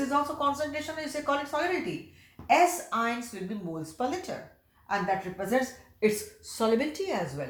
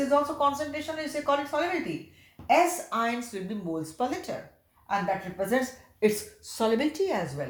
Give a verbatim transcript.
is also concentration is a conic solubility. S ions will be moles per liter, and that represents its solubility as well.